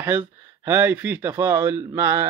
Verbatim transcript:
لاحظ هاي فيه تفاعل مع